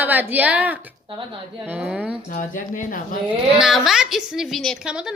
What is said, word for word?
نود یک نود یک نه نود نود اسنی وینت کم